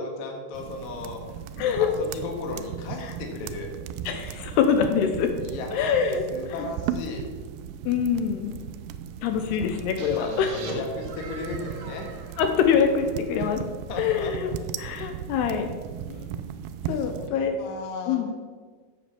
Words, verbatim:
ちゃんとその遊び心に帰ってくれる。そうなんです。いや、素晴らしい。うん、楽しいですね、これは。予約してくれるんですね。あっと予約してくれます。はい。そう、それ。うん